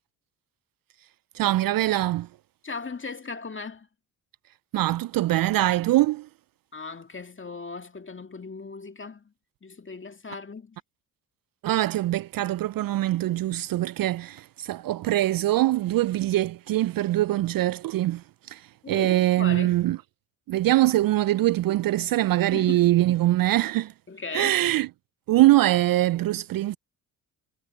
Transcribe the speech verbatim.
Ciao Mirabella, Ciao Francesca, com'è? ma tutto bene, dai, tu? Anche sto ascoltando un po' di musica, giusto per rilassarmi. Allora ti ho beccato proprio al momento giusto perché sta- ho preso due biglietti per due concerti. Uh, quali? Ehm, vediamo se uno dei due ti può interessare, magari vieni con me. Ok. Uno è Bruce Springsteen